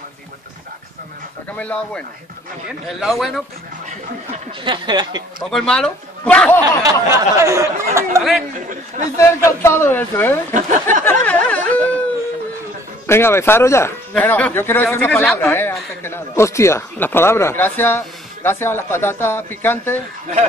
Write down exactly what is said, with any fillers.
Sácame el lado bueno. El lado bueno. Pongo el malo. ¿Vale? Me está encantado eso, ¿eh? Venga, besaros ya. Bueno, yo quiero decir una palabra, ¿eh? Antes que nada. Hostia, las palabras. Gracias, gracias a las patatas picantes.